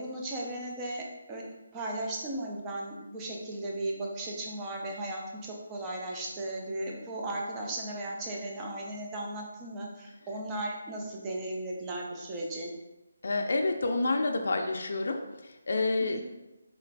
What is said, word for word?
Bunu çevrene de paylaştın mı? Ben bu şekilde bir bakış açım var ve hayatım çok kolaylaştı gibi. Bu arkadaşlarına veya çevrene, ailene de anlattın mı? Onlar nasıl deneyimlediler bu süreci? Eee, elbette onlarla da paylaşıyorum. Hı hı. Eee